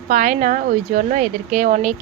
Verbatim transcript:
পায় না, ওই জন্য এদেরকে অনেক